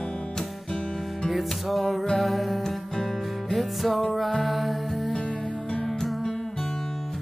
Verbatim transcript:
It's alright, it's alright.